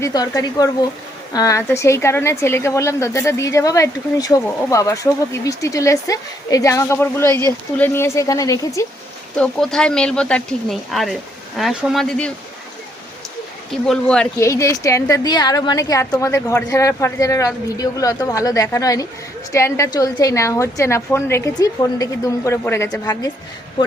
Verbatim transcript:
যে তরকারি করব, তো সেই কারণে ছেলেকে বললাম দরজাটা দিয়ে যাবো, বাবা একটুখানি শোবো। ও বাবা শোবো কি, বৃষ্টি চলে এসছে। এই জামা কাপড়গুলো এই যে তুলে নিয়ে এসে এখানে রেখেছি, তো কোথায় মেলবো তার ঠিক নেই। আর সোমা দিদি কি বলবো আর কি, এই যে স্ট্যান্ডটা দিয়ে আরও মানে কি, আর তোমাদের ঘর ঝাড়ার ফাড় ঝাড়ার ভিডিওগুলো অত ভালো দেখানো হয়নি, স্ট্যান্ডটা চলছেই না, হচ্ছে না। ফোন রেখেছি, ফোন দেখি দুম করে পড়ে গেছে, ভাগ্যিস ফোন